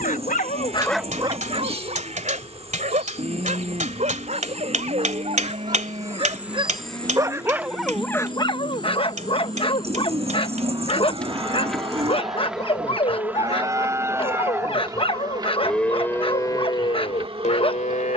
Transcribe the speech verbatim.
(no speech)